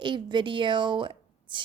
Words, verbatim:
a video